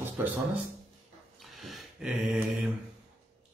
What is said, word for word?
dos personas. Eh,